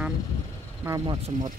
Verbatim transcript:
มาหมดสมด